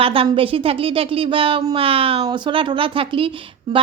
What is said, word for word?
বাদাম বেশি থাকলি টাকলি বা ছোলা টোলা থাকলি বা